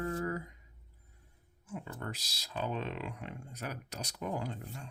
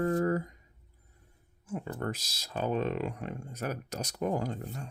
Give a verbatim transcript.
Reverse hollow. Is that a dusk ball? I don't even know.